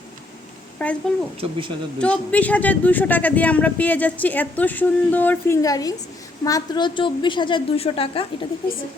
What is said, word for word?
Price বলবো চব্বিশ হাজার দুইশো টাকা দিয়ে আমরা পেয়ে যাচ্ছি এত সুন্দর ফিঙ্গারিংস মাত্র চব্বিশ হাজার দুইশো টাকা। এটা দেখেছি